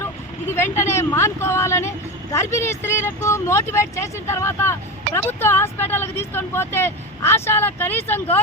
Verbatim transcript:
ఇది వెంటనే మానుకోవాలని గర్భిణీ స్త్రీలకు మోటివేట్ చేసిన తర్వాత ప్రభుత్వ హాస్పిటల్కి తీసుకొని పోతే ఆశాల కనీసం